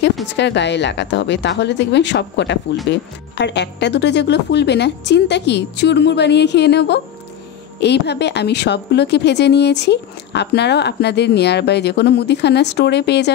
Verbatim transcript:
ফুচকার গায়ে লাগাতে হবে, তাহলে দেখবেন সব কটা ফুলবে। আর একটা দুটো যেগুলো ফুলবে না, চিন্তা কি, চুরমুর বানিয়ে খেয়ে নেব। এইভাবে আমি সবগুলোকে ভেজে নিয়েছি। আপনারাও আপনাদের নিয়ারবাই যে কোনো মুদিখানা স্টোরে পেয়ে যাবেন।